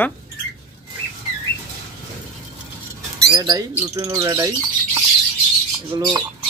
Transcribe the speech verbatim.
red eye, lutino red eye, এগুলো